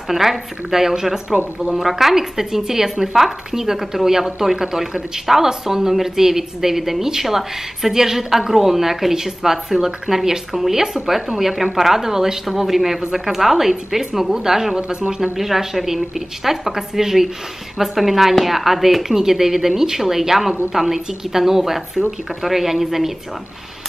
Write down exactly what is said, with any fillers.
понравится, когда я уже распробовала Мураками. Кстати, интересный факт, книга, которую я вот только-только дочитала, «Сон номер девять» Дэвида Митчелла, содержит огромное количество отсылок к норвежскому лесу, поэтому я прям порадовалась, что вовремя его заказала, и теперь смогу даже, вот, возможно, в ближайшее время перечитать, пока свежи воспоминания о Дэ... книге Дэвида Митчелла, и я могу там найти какие-то новые отсылки, которые я не заметила.